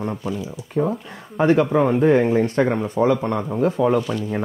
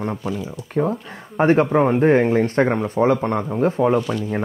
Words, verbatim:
பண்ண பண்ணுங்கள். ஓகேவா? அதுக்கப்புறம் வந்து எங்களை இன்ஸ்டாகிராமில் ஃபாலோ பண்ணாதவங்க ஃபாலோ பண்ணிங்கன்னா